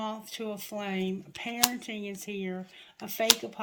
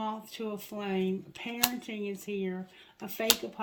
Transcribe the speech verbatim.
Moth to a Flame. Parenting is here. A fake apology.